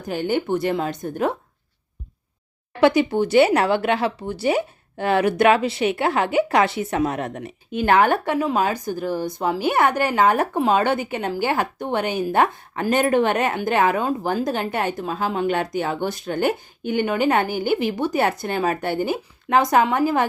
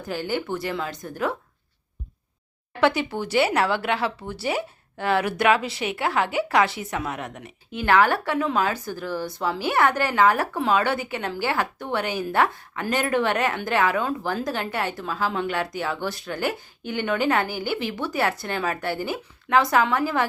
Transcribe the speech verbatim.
ಇಲ್ಲಿ ಪೂಜೆ ಮಾಡಿಸಿದ್ರು. ಗಣಪತಿ ಪೂಜೆ, ನವಗ್ರಹ ಪೂಜೆ, ರುದ್ರಾಭಿಷೇಕ ಹಾಗೆ ಕಾಶಿ ಸಮಾರಾಧನೆ ಈ ನಾಲ್ಕನ್ನು ಮಾಡಿಸಿದ್ರು ಸ್ವಾಮಿ. ಆದರೆ ನಾಲ್ಕು ಮಾಡೋದಕ್ಕೆ ನಮಗೆ ಹತ್ತುವರೆಯಿಂದ ಹನ್ನೆರಡುವರೆ ಅಂದರೆ ಅರೌಂಡ್ ಒಂದು ಗಂಟೆ ಆಯಿತು ಮಹಾಮಂಗಳಾರತಿ ಆಗೋಷ್ಟರಲ್ಲಿ. ಇಲ್ಲಿ ನೋಡಿ ನಾನು ಇಲ್ಲಿ ವಿಭೂತಿ ಅರ್ಚನೆ ಮಾಡ್ತಾ ಇದ್ದೀನಿ. ನಾವು ಸಾಮಾನ್ಯವಾಗಿ